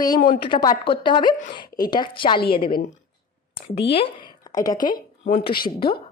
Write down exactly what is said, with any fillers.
এই মন্ত্রটা পাঠ করতে হবে, এটা চালিয়ে দেবেন, দিয়ে এটাকে মন্ত্রসিদ্ধ